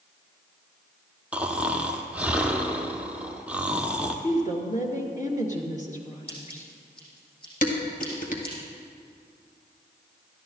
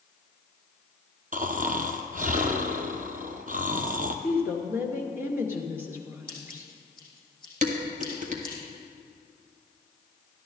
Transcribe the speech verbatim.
He's the living image of Missus Rogers.